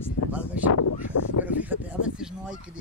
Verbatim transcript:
Pero fíjate, a veces no hay que